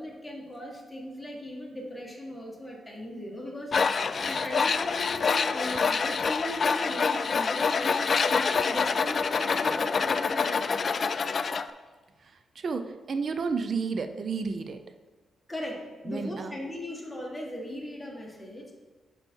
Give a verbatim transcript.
It can cause things like even depression also at times, you know, because at times uh, I feel like uh, anxiety is a different kind of anxiety. True, and you don't read it, reread it Correct. when Before uh, sending, you should always reread a message